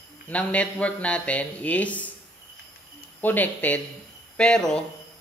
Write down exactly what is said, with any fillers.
ng network natin is connected pero